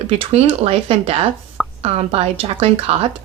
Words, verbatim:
Between Life and Death um, by Jacqueline Cott.